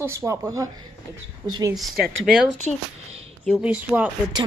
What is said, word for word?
swap with her, which means that to be able to, you'll be swapped with